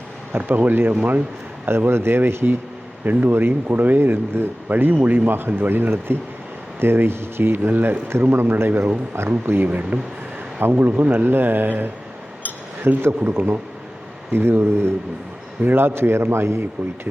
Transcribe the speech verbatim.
கற்பகவல்லி அம்மாள் அதுபோல் தேவகி ரெண்டு வரையும் கூடவே இருந்து வழியும் மொழியுமாக வழி நடத்தி தேவகிக்கு நல்ல திருமணம் நடைபெறவும் அருள் புரிய வேண்டும். அவங்களுக்கும் நல்ல ஹெல்த்தை கொடுக்கணும். இது ஒரு விழா துயரமாகி போயிட்டு